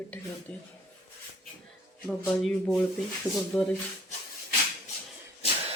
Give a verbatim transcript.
ਇਕੱਠੇ ਕਰਦੇ ਆ। ਬਾਬਾ ਜੀ ਵੀ ਬੋਲ ਪਏ ਗੁਰਦੁਆਰੇ।